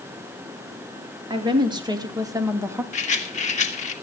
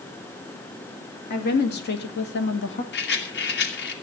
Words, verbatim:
I remonstrated with them on the hot